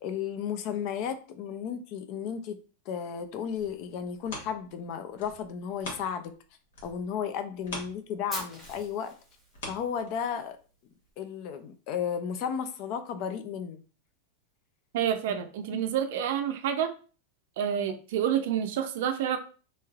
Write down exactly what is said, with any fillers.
المسميات ان انت ان انت تقولي يعني يكون حد ما رفض ان هو يساعدك او ان هو يقدم ليكي دعم في اي وقت، فهو ده ال- آه، مسمى الصداقة بريء منه. هي فعلا انت بالنسبه لك ايه اهم حاجه؟ آه تقولك ان الشخص ده فعلا